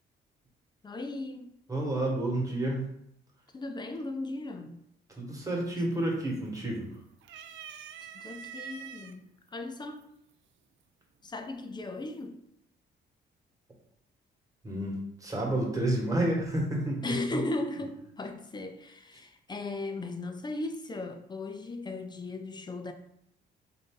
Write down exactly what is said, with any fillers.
Oi, Olá, bom dia. tudo bem? Bom dia. Tudo certinho por aqui contigo? Tudo ok. Olha só, sabe que dia é hoje? Hum, sábado, treze de maio? Pode ser. É, mas não só isso. Hoje é o dia do show da